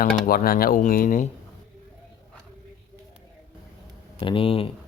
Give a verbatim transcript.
yang warnanya ungu ini. Ini